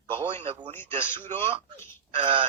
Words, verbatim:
بەهۆی نەبوونی دەستورەوە